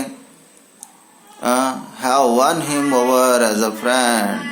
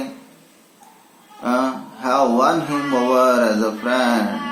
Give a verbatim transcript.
uh, have won him over as a friend.